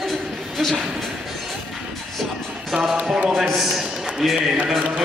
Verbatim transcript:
札幌です。イエーイ、なかなか